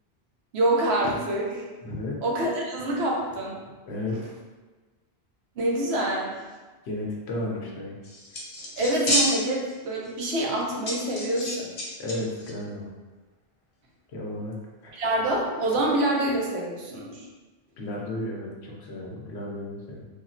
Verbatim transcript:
Yok artık. Evet. O kadar hızlı kaptın. Evet. Ne güzel. Genetikte varmış demek. Evet sen hedef böyle bir şey atmayı seviyorsun. Evet galiba. Genel olarak. Bilardo? O zaman bilardoyu da seviyorsundur. Bilardoyu evet çok severim. Bilardoyu da severim.